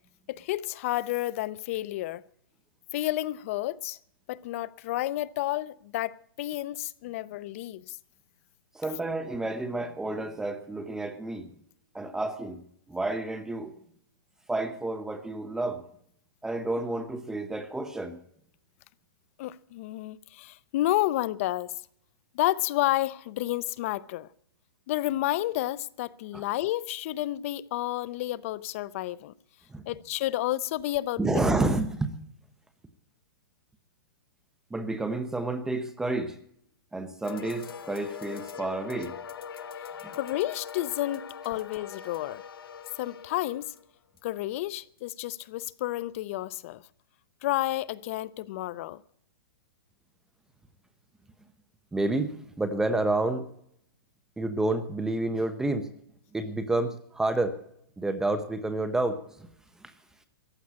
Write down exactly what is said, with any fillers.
It hits harder than failure. Failing hurts, but not trying at all, that pains never leaves. Sometimes I imagine my older self looking at me and asking, why didn't you fight for what you loved? And I don't want to face that question. Mm, No one does. That's why dreams matter. They remind us that life shouldn't be only about surviving, it should also be about becoming. But becoming someone takes courage, and some days courage feels far away. Courage doesn't always roar. Sometimes courage is just whispering to yourself, try again tomorrow. Maybe, but when around you don't believe in your dreams, it becomes harder. Their doubts become your doubts.